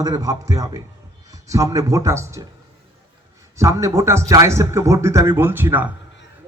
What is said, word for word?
আমাদের ভাবতে হবে। সামনে ভোট আসছে, সামনে ভোট আসছে, আইএসএফ কে ভোট দিতে আমি বলছি না,